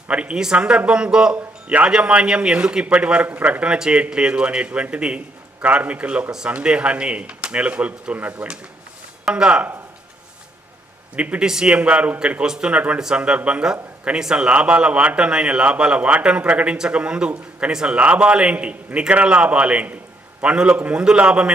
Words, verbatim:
మరి ఈ సందర్భంలో యాజమాన్యం ఎందుకు ఇప్పటి వరకు ప్రకటన చేయట్లేదు అనేటువంటిది కార్మికుల్లో ఒక సందేహాన్ని నెలకొల్పుతున్నటువంటి సందర్భంగా డిప్యూటీ సీఎం గారు ఇక్కడికి వస్తున్నటువంటి సందర్భంగా కనీసం లాభాల వాటనైన లాభాల వాటను ప్రకటించక ముందు కనీసం లాభాలేంటి, నికర లాభాలేంటి, పన్నులకు ముందు లాభం